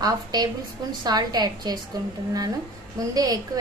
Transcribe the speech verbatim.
Half table spoon salt add చేసుకుంటున్నాను. ముందే ఎక్కువ